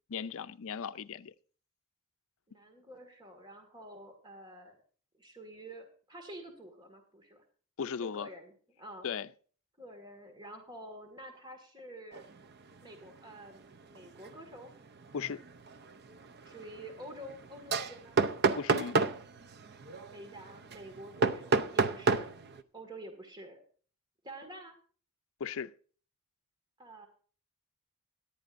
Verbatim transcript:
年长年老一点点。男歌手，然后呃，属于他是一个组合吗？不是吧？不是组合。个人啊，嗯、对，个人。然后那他是美国呃美国歌手？不是。属于欧洲欧洲那边的？不是。等一下，美国歌手也不是，欧洲也不是，加拿大？不是。啊、呃，